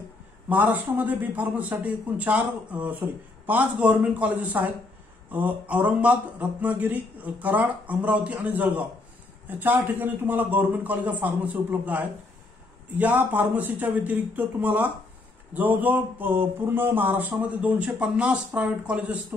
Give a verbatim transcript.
महाराष्ट्रामध्ये बी फार्मसीसाठी एकूण चार सॉरी पाच गव्हर्नमेंट कॉलेजेस आहेत. औरंगाबाद, रत्नागिरी, कराड, अमरावती आणि जळगाव या चार ठिकाणी तुम्हाला गव्हर्नमेंट कॉलेज ऑफ फार्मसी उपलब्ध आहेत. या फार्मसीच्या व्यतिरिक्त तुम्हाला जवळजवळ पूर्ण महाराष्ट्रामध्ये दोनशे पन्नास प्रायव्हेट कॉलेजेस